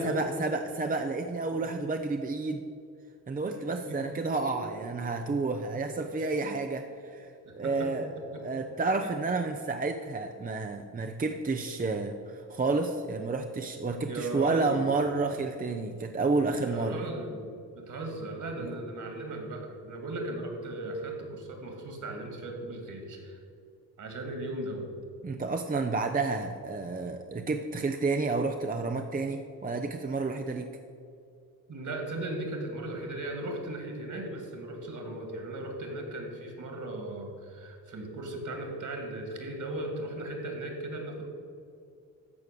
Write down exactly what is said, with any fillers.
سبق سبق سبق لقيتني اول واحد وبجري بعيد. انا قلت بس انا كده هقع، يعني انا هتوه، هيحصل فيا اي حاجه. آه، آه، تعرف ان انا من ساعتها ما ما ركبتش آه، خالص، يعني ما رحتش وركبتش ولا يا مره خيل تاني، كانت اول واخر يا مره. راجل بتهزر. لا ده انا ده انا اعلمك بقى. انا بقول لك انا رحت اخدت كورسات مخصوص اتعلمت فيها ركوب الخيل عشان اليوم ده. انت اصلا بعدها آه، ركبت خيل تاني او رحت الاهرامات تاني، ولا دي كانت المره الوحيده ليك؟ لا تصدق ان دي كانت المره الوحيده ليا. انا رحت ناحيه هناك بس ما رحتش الاهرامات. يعني انا رحت هناك كان في في مره في الكورس بتاعنا بتاع الخيل دوت رحنا حته هناك كده بناخد